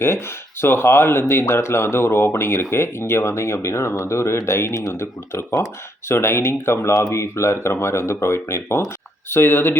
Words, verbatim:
Okay, so ஹால்லேருந்து இந்த இடத்துல வந்து ஒரு ஓப்பனிங் இருக்குது. இங்கே வந்தீங்க அப்படின்னா நம்ம வந்து ஒரு டைனிங் வந்து கொடுத்துருக்கோம். ஸோ டைனிங் கம் லாபி ஃபுல்லாக இருக்கிற மாதிரி வந்து ப்ரொவைட் பண்ணியிருக்கோம். ஸோ இது வந்து